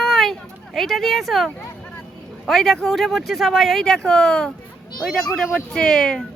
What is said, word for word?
এইটা দিয়েছো, ওই দেখো উঠে পড়ছে সবাই, ওই দেখো ওই দেখো উঠে পড়ছে।